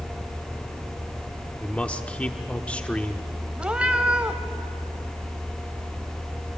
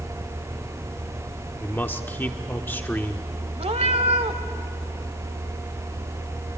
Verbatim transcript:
We must keep upstream.